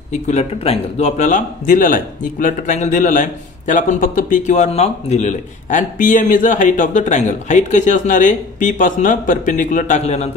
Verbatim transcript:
Equilateral triangle जो आपल्याला दिलेला आहे, इक्विलॅटरल ट्रायंगल दिलेला आहे, त्याला आपण फक्त पी क्यू आर नाव दिलेलं आहे. And P M is a height of the triangle. Height कशी असणार आहे, पी पासून परपेंडिक्युलर टाकल्यानंतर